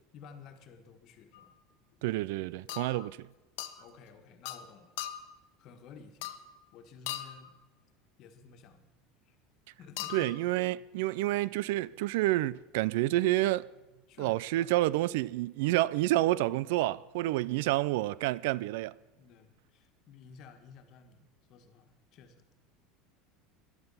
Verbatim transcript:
一般 lecture 都不去是吧？对对对对对，从来都不去。OK OK， 那我懂了，很合理。我其实也是这么想的。对，因为因为因为就是就是感觉这些老师教的东西影影响影响我找工作啊，或者我影响我干干别的呀。对，影响影响赚你，说实话，确实。